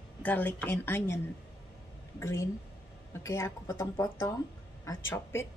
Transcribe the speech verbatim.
garlic and onion green. Okay, aku potong-potong. I chop it.